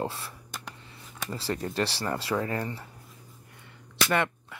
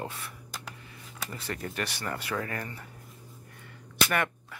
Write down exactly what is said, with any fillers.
Looks like it just snaps right in. Snap.